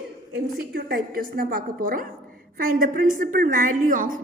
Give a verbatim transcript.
M C Q type test தான் பார்க்க போறோம். Find the principal value of